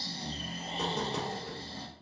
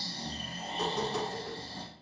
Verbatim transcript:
(no speech)